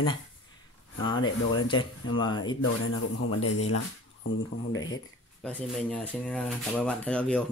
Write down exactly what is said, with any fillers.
này. Đó, để đồ lên trên, nhưng mà ít đồ nên là cũng không vấn đề gì lắm, không không, không để hết. Và xin mình xin cảm ơn bạn theo dõi video.